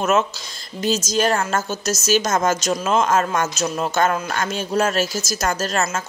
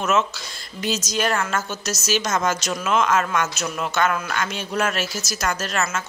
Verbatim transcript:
মোরগ ভিজিয়ে রান্না করতেছি বাবার জন্য আর মার জন্য, কারণ আমি এগুলা রেখেছি তাদের রান্না